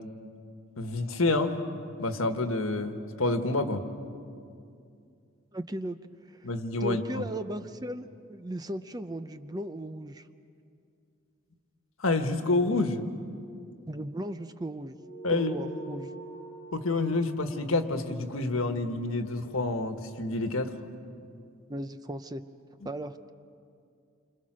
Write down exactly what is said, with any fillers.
Vite fait, hein. Bah, c'est un peu de sport de combat, quoi. Ok, donc, Vas-y, dis-moi, dans quel dis-moi. art martial les ceintures vont du blanc au rouge? Allez, jusqu'au rouge. Du blanc jusqu'au rouge. Pas Allez. noir, rouge. Ok, moi, je veux bien que je passe les quatre parce que du coup, je vais en éliminer deux trois en- si tu me dis les quatre. Vas-y, français. Alors,